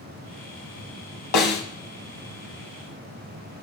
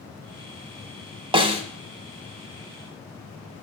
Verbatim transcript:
(no speech)